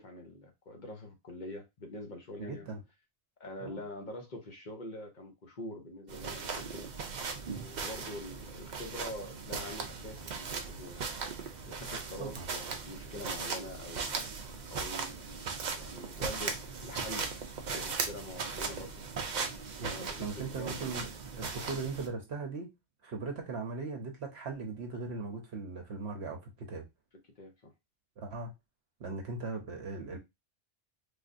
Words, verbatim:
عن الك- الدراسة في الكلية بالنسبة للشغل يعني. جدا. أنا اللي اه. أنا درسته في الشغل كان قشور بالنسبة للي أنا في الكلية. مم. وبرضه الخبرة ده عامل أساسي في اتخاذ قرار طبعا. في مشكلة معينة أو أو يعني تواجه لحل مشكلة معينة برضه. بالظبط، كانت انت فبتبقى مثلا الفصول اللي انت درستها دي خبرتك العملية اديت لك حل جديد غير اللي موجود في ال- في المرجع او في الكتاب. في الكتاب صح. اه، لانك انت ب- ال- ال-